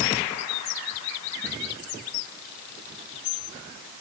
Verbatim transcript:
(no speech)